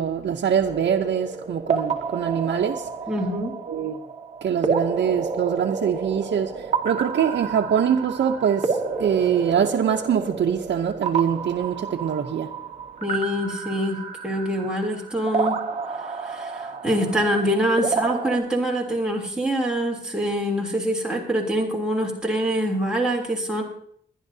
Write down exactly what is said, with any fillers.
las áreas verdes, como con, con animales, uh-huh. que los grandes, los grandes edificios. Pero creo que en Japón incluso, pues, eh, al ser más como futurista, ¿no? También tienen mucha tecnología. Sí, sí, creo que igual esto eh, están bien avanzados con el tema de la tecnología. Eh, no sé si sabes, pero tienen como unos trenes bala que son